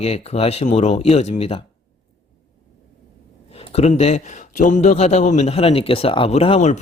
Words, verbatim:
거하심으로 이어집니다. 그런데 좀 더 가다 보면 하나님께서 아브라함을